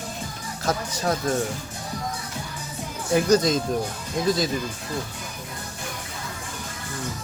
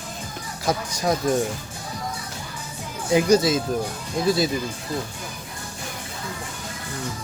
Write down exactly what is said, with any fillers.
갓차드, 에그제이드, 에그제이드도 있고. 음.